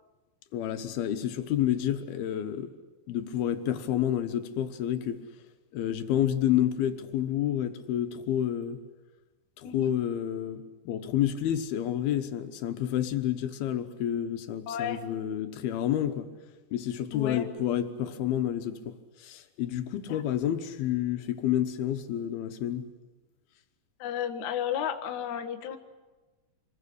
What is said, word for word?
Voilà, c'est ça. Et c'est surtout de me dire euh, de pouvoir être performant dans les autres sports. C'est vrai que euh, j'ai pas envie de non plus être trop lourd, être trop, euh, trop, euh, bon, trop musclé. C'est, en vrai, c'est un, c'est un peu facile de dire ça alors que ça, ça Ouais, arrive euh, très rarement, quoi. Mais c'est surtout voilà, de ouais. pouvoir être performant dans les autres sports. Et du coup, toi, par exemple, tu fais combien de séances de- dans la semaine? Euh, alors là, en étant